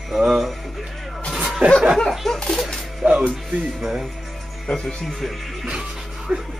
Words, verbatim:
Uh, that was deep, man. That's what she said.